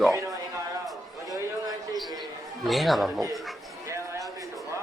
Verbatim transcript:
တော့လင်းတာမှမဟုတ်